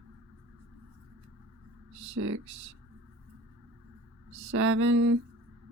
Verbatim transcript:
six, seven,